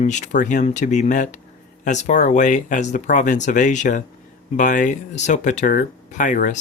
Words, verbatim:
for him to be met as far away as the province of Asia by Sopater Pyrrhus.